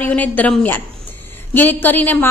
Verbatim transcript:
દરમિયાન ગિરીક કરીને